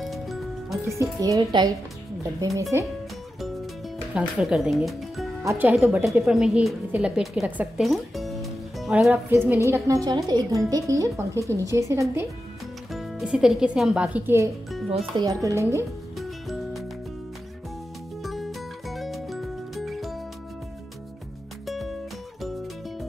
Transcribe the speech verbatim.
और किसी air tight डब्बे में इसे ट्रांसफ़र कर देंगे। आप चाहे तो बटर पेपर में ही इसे लपेट के रख सकते हैं, और अगर आप फ्रिज में नहीं रखना चाह रहे तो एक घंटे के लिए पंखे के नीचे इसे रख दें। इसी तरीके से हम बाकी के रोल्स तैयार कर लेंगे।